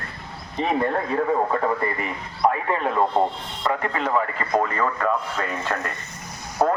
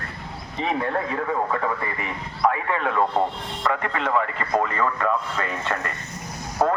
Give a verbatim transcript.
ఈ నెల ఇరవై ఒకటవ తేదీ ఐదేళ్లలోపు ప్రతి పిల్లవాడికి పోలియో డ్రాప్స్ వేయించండి.